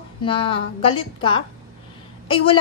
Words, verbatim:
na galit ka, ay wala